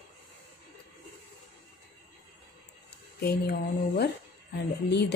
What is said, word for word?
Then yarn over and leave the